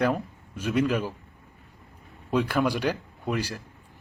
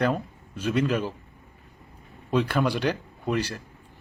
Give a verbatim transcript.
তেওঁ জুবিন গাৰ্গক পৰীক্ষাৰ মাজতে সুঁৱৰিছে।